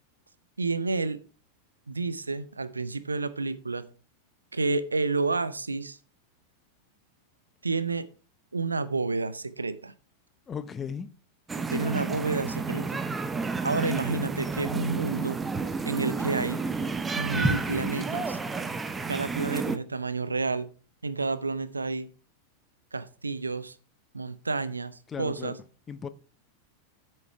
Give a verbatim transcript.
Y en él dice, al principio de la película, que el oasis tiene una bóveda secreta. Ok. De tamaño real. En cada planeta hay castillos, montañas, claro, cosas. Claro. Impo-